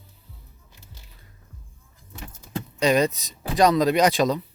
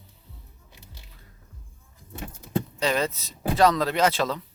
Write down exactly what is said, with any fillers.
Evet, camları bir açalım.